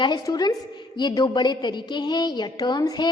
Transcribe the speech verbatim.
क्या है स्टूडेंट्स, ये दो बड़े तरीके हैं या टर्म्स हैं